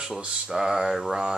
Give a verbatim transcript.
Styron.